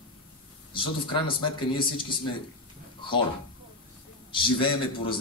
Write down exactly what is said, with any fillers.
Защото в крайна сметка ние всички сме хора. Живееме по различни